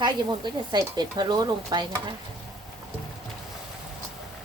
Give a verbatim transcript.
ถ้ายายมนก็จะใส่เป็ดพะโล้ลงไปนะคะ